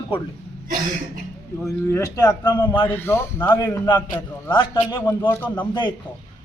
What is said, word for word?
ಕೊಡಲಿ. ಎಷ್ಟೇ ಅಕ್ರಮ ಮಾಡಿದ್ರು ನಾವೇ ವಿನ್ ಆಗ್ತಾಯಿದ್ರು. ಲಾಸ್ಟಲ್ಲಿ ಒಂದು ಓಟು ನಮ್ಮದೇ ಇತ್ತು.